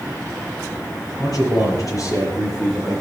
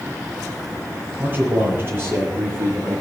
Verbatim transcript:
Why don't you go on, just uh, briefly